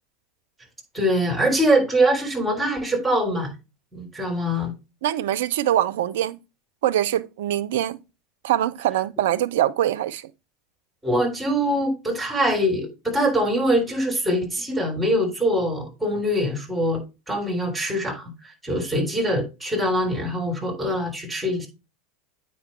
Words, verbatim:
对，而且主要是什么？它还是爆满，你知道吗？那你们是去的网红店或者是名店，他们可能本来就比较贵，还是？我就不太不太懂，因为就是随机的，没有做攻略说专门要吃啥，就随机的去到那里，然后我说饿了去吃一